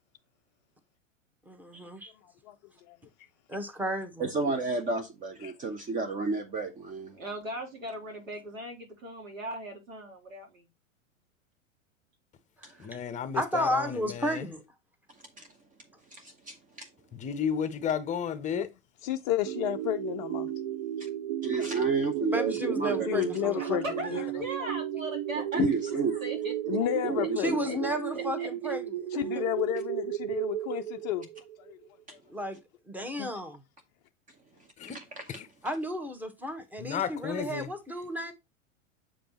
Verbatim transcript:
Mm-hmm. That's crazy. Hey, somebody add Dawson back and tell her she got to run that back, man. Oh, God, she got to run it back because I didn't get to come and y'all had a time without me. Man, I missed I thought out on it, was man. Pregnant. Gigi, what you got going, bitch? She said she ain't pregnant no more. Yeah, I am. Baby, she was never pregnant. Never pregnant. Yeah, that's what a guy never pregnant. She was never fucking pregnant. She did that with every nigga. She did it with Quincy, too. Like, damn. I knew it was a front. And then Not she Quincy. Really had, what's dude's name?